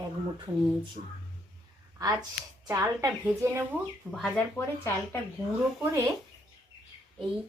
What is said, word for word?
এক মুঠো নিয়েছি। আজ চালটা ভেজে নেব, ভাজার পরে চালটা গুঁড়ো করে এই